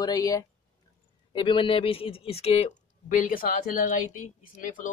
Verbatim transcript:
हो रही है। ये भी मैंने अभी इस, इसके बेल के साथ ही लगाई थी, इसमें फ्लो